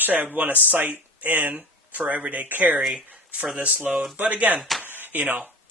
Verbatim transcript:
I would want a sight in for everyday carry for this load. But again, you know,